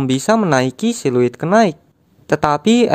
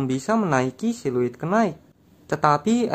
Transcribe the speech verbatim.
bisa menaiki siluet kenaik. Tetapi